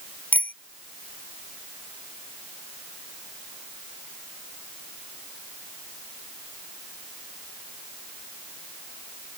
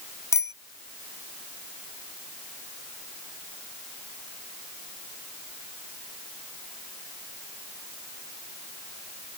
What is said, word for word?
(no speech)